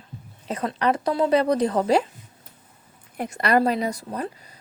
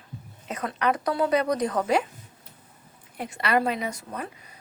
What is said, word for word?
এখন r তম ব্যবধি হবে x r minus one